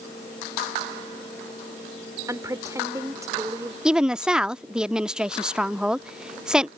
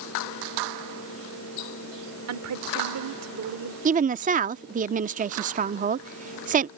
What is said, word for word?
I'm pretending to believe. Even the South, the administration's stronghold, sent